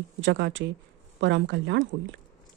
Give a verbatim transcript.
जगाचे परम कल्याण होईल.